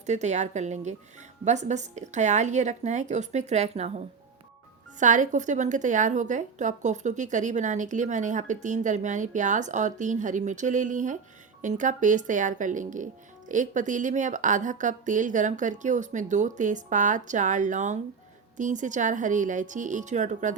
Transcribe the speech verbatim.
तैयार कर लेंगे। बस बस ख्याल ये रखना है कि उसमें क्रैक ना हो। सारे कोफ्ते बनके तैयार हो गए। तो अब कोफ्तों की करी बनाने के लिए मैंने यहाँ पे तीन दरमियानी प्याज और तीन हरी मिर्चें ले ली हैं। इनका पेस्ट तैयार कर लेंगे। एक पतीले में अब आधा कप तेल गरम करके उसमें दो तेज़पात, चार लौंग, तीन से चार हरी इलायची, एक छोटा टुकड़ा